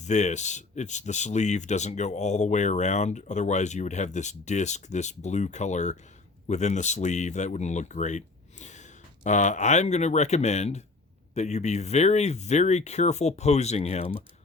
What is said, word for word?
this, it's the sleeve doesn't go all the way around. Otherwise you would have this disc, this blue color within the sleeve. That wouldn't look great. Uh, I'm going to recommend that you be very, very careful posing him